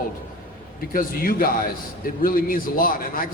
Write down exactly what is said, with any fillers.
because of you guys. It really means a lot, and I